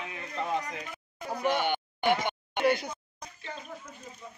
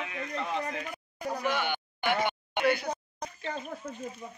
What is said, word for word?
তাও আছে আমরা